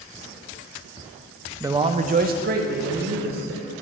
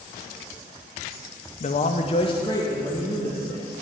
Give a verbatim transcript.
Milan rejoiced greatly when he knew this.